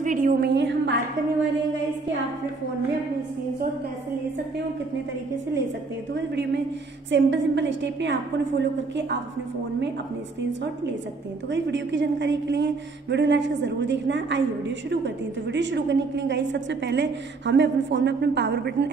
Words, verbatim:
Video में हम बात करने वाले हैं गाइस कि आप अपने फ़ोन में अपने स्क्रीनशॉट कैसे ले सकते हैं और कितने तरीके से ले सकते हैं। तो इस वीडियो में सिंपल सिंपल स्टेप में आपको फॉलो करके आप अपने फ़ोन में अपने स्क्रीनशॉट ले सकते हैं। तो गाइस वीडियो की जानकारी के लिए वीडियो लास्ट तक जरूर देखना है। आइए वीडियो शुरू करते हैं। तो वीडियो शुरू करने के लिए गाइस सबसे पहले हमें अपने फ़ोन में अपने पावर बटन